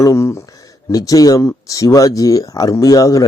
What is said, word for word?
நிச்சயம் சிவாஜி அருமையாக